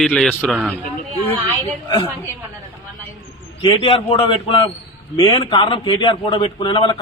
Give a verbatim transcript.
ఇట్లా చేస్తున్నారు. కేటీఆర్ ఫోటో పెట్టుకున్న మెయిన్ కారణం కేటీఆర్ ఫోటో పెట్టుకున్నా వాళ్ళ